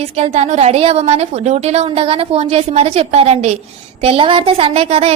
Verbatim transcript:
తీసుకెళ్తాను, రెడీ అవ్వమని డ్యూటీలో ఉండగానే ఫోన్ చేసి మరీ చెప్పారండి. తెల్లవారితే సండే కదా